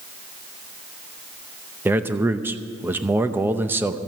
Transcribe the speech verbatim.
There at the roots was more gold and silver,